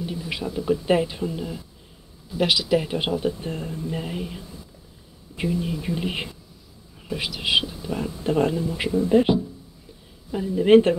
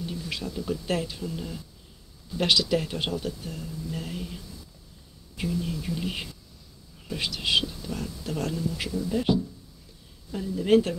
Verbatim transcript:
Die bestaat ook een tijd van, uh, de beste tijd was altijd uh, mei, juni, juli, augustus. Dat waren, dat waren de mossen het best. Maar in de winter